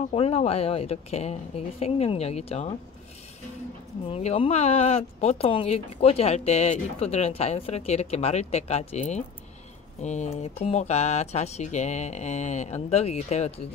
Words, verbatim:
올라와요. 이렇게 이게 생명력이죠. 음, 이 엄마 보통 이 꼬지 할 때 잎들은 자연스럽게 이렇게 마를 때까지 이 부모가 자식의 언덕이 되어주죠.